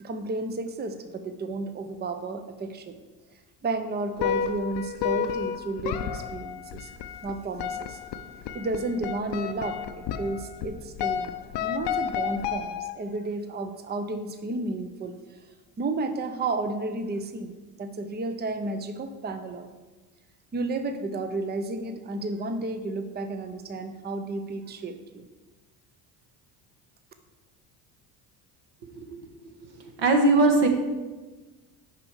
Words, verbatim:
Complaints exist, but they don't overpower affection. Bangalore quietly earns loyalty through lived experiences, not promises. It doesn't demand your love, it builds it slowly. And once a bond forms, everyday outs- outings feel meaningful, no matter how ordinary they seem. That's the real time magic of Bangalore. You live it without realizing it until one day you look back and understand how deeply it shaped you. As you were saying,